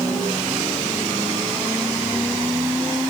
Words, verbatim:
(no speech)